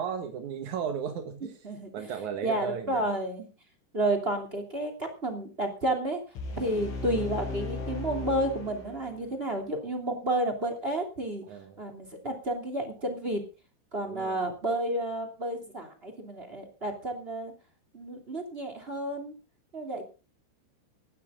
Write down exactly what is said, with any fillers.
Đó thì cũng như nhau đúng không? Quan trọng là lấy được Dạ đúng ơi nhỉ. rồi. Rồi còn cái cái cách mà mình đặt chân ấy thì tùy vào cái cái môn bơi của mình nó là như thế nào. Ví dụ như môn bơi là bơi ếch thì À, à, mình sẽ đặt chân cái dạng chân vịt. Còn đúng rồi. à, bơi à, bơi sải thì mình lại đặt chân à, lướt nhẹ hơn. Như vậy